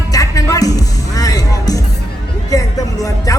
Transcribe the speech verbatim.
จัดแม่งวันไม่กูแจ้งตำรวจจับ